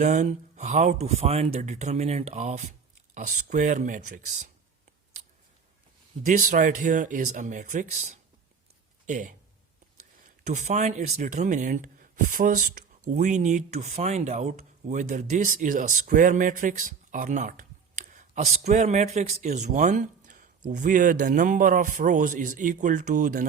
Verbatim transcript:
learn how to find the determinant of a square matrix. This right here is a matrix A. To find its determinant, first we need to find out whether this is a square matrix or not. A square matrix is one where the number of rows is equal to the